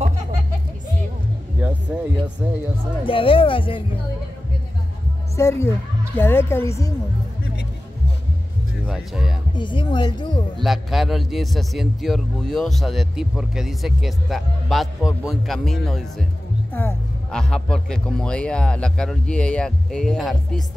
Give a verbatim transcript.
Yo sé, yo sé, yo sé. Ya ve, Sergio. Sergio, ya ve que lo hicimos. Sí, va, Chayanne. Hicimos el dúo. La Carol G se siente orgullosa de ti porque dice que está, vas por buen camino, dice. Ah. Ajá, porque como ella, la Carol G, ella, ella es artista.